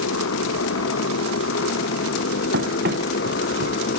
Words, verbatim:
(no speech)